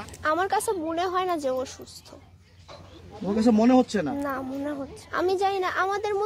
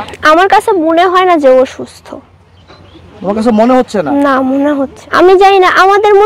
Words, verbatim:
আমার কাছে মনে হয় না যে ও সুস্থ। আমার কাছে মনে হচ্ছে না? না, মনে হচ্ছে। আমি জানি না, আমাদের